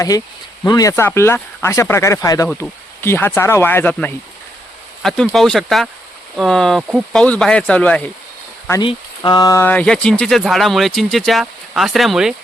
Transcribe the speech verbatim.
आहे, म्हणून याचा आपल्याला अशा प्रकारे फायदा होतो की हा चारा वाया जात नाही. आता तुम्ही पाहू शकता खूप पाऊस बाहेर चालू आहे आणि ह्या चिंचेच्या झाडामुळे, चिंचेच्या आसऱ्यामुळे